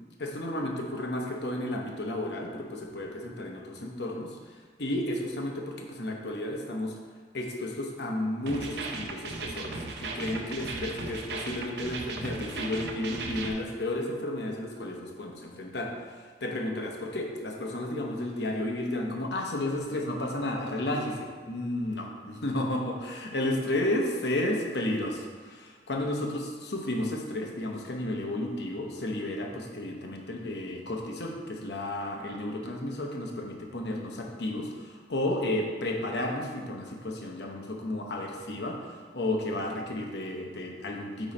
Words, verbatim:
Esto normalmente ocurre más que todo en el ámbito laboral, pero pues se puede presentar en otros entornos. Y es justamente porque pues, en la actualidad estamos expuestos a muchos estímulos estresores. Creen que el estrés es posiblemente la enfermedad del siglo veintiuno y una de las peores enfermedades a las cuales nos podemos enfrentar. Te preguntarás por qué. Las personas, digamos, del diario vivir te dan como, ah, solo es estrés, no pasa nada, relájese. No, no, el estrés es peligroso. Cuando nosotros sufrimos estrés, digamos que a nivel evolutivo, se libera, pues evidentemente, el cortisol, que es la, el neurotransmisor que nos permite ponernos activos o eh, prepararnos frente a una situación, llamémoslo como aversiva, o que va a requerir de, de algún tipo